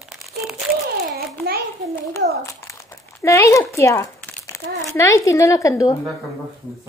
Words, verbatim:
ನಾಯಿಗೆ ಹಾಕ್ತೀಯಾ? ನಾಯಿ ತಿನ್ನಲ್ಲ ಕಂದು.